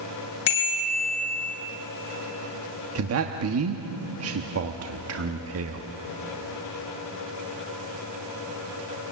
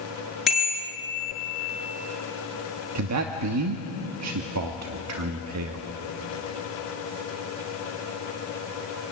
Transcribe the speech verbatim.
Can that be? She faltered, turning pale.